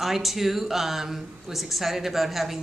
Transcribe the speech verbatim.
I too um, was excited about having